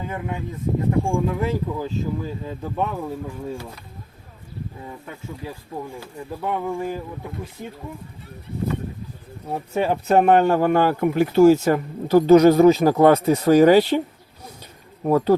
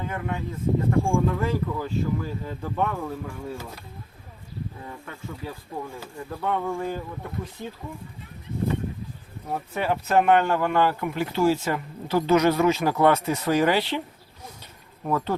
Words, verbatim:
Навірно, із, із такого новенького, що ми додали, можливо, так, щоб я вспомнив, додали таку сітку. Це опціонально, вона комплектується. Тут дуже зручно класти свої речі. От, тут